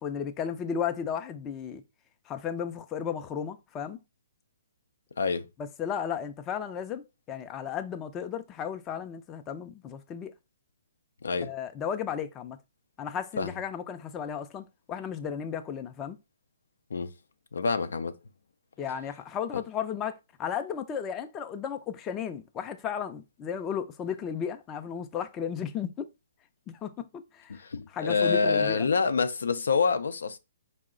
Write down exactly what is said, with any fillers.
وان اللي بيتكلم فيه دلوقتي ده واحد بي حرفيا بينفخ في قربة مخرومة، فاهم؟ ايوه. بس لا لا، انت فعلا لازم يعني على قد ما تقدر تحاول فعلا ان انت تهتم بنظافة البيئة. ايوه آه، ده واجب عليك عامة. انا حاسس ان دي حاجة فاهم. احنا ممكن نتحاسب عليها اصلا واحنا مش دارانين بيها كلنا، فاهم؟ مم. انا فاهمك عامة. يعني ح- حاول تحط الحوار في دماغك على قد ما تقدر. يعني انت لو قدامك اوبشنين، واحد فعلا زي ما بيقولوا صديق للبيئة، انا عارف انه مصطلح كرنج جدا. حاجة صديقة آه للبيئة. لا، بس بس هو بص اصلا